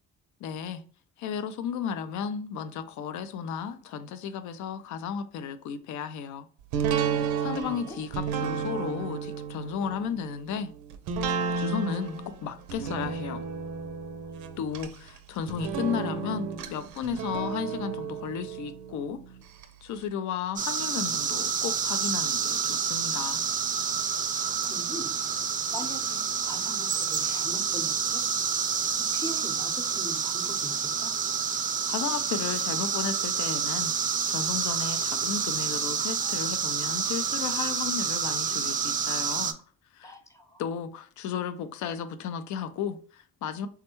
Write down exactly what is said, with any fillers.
네, 해외로 송금하려면 먼저 거래소나 전자지갑에서 가상화폐를 구입해야 해요. 상대방의 지갑 주소로 직접 전송을 하면 되는데 주소는 꼭 맞게 써야 해요. 또 전송이 끝나려면 몇 분에서 한 시간 정도 걸릴 수 있고 수수료와 환경 변동도 꼭 확인하는 게 좋습니다. 근데 만약에 가상화폐를 잘못 보냈어? 피해를 막을 수 있는 방법이 있을까? 가상화폐를 잘못 보냈을 때에는 전송 전에 작은 금액으로 테스트를 해보면 실수를 할 확률을 많이 줄일 수 있어요. 또 주소를 복사해서 붙여넣기 하고 마지막